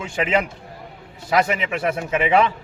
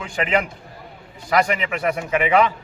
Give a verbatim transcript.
षड्यंत्र शासन या प्रशासन करेगा